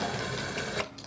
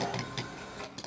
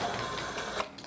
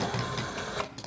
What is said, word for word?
(no speech)